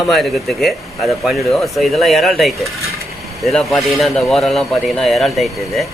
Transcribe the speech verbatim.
ஆமாம் இருக்கிறதுக்கு அதை பண்ணிவிடுவோம். ஸோ இதெல்லாம் எரால்டைட்டு, இதெல்லாம் பார்த்தீங்கன்னா இந்த ஓரெல்லாம் பார்த்தீங்கன்னா எரால்டைட் இது.